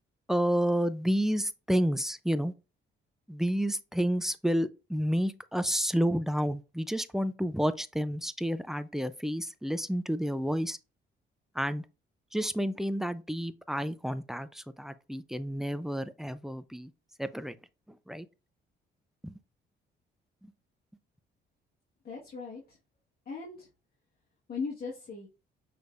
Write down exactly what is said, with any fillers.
Uh, these things, you know, these things will make us slow down. We just want to watch them, stare at their face, listen to their voice, and just maintain that deep eye contact so that we can never ever be separated, right? That's right. And when you just say